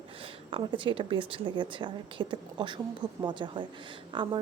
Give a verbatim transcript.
আমার কাছে এটা বেস্ট লেগেছে আর খেতে অসম্ভব মজা হয়। আমার